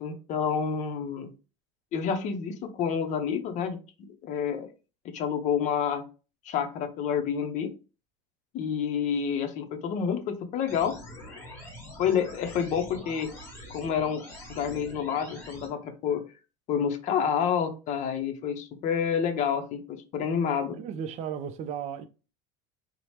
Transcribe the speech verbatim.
Então, eu já fiz isso com os amigos, né? A gente, é, a gente alugou uma chácara pelo Airbnb e, assim, foi todo mundo, foi super legal. Foi, le- é, foi bom porque, como era um lugar meio isolado, então dava pra pôr, pôr música alta e foi super legal, assim, foi super animado. Eles deixaram você dar